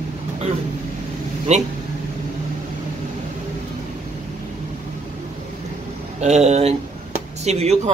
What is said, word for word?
Ni uh, C P U